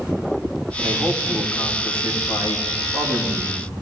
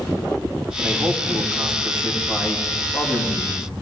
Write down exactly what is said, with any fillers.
I hope to accomplish it by other means.